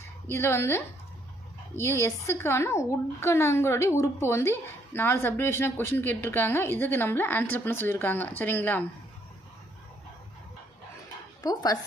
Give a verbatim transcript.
இதில் வந்து எஸ்ஸுக்கான உட்கணங்களுடைய உறுப்பு வந்து நாலு சப்டிவிஷனாக கொஷின் கேட்டிருக்காங்க. இதுக்கு நம்மள ஆன்சர் பண்ண சொல்லியிருக்காங்க. சரிங்களா? இப்போது ஃபஸ்ட்